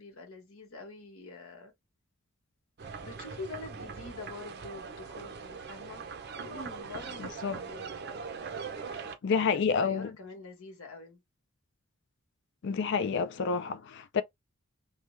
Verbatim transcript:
بيبقى لذيذ قوي. بتشوفي بلد جديدة برضه بتسافري، فاهمة؟ من بره بالظبط، دي حقيقة الطيارة و... كمان لذيذة قوي. دي حقيقة بصراحة. طب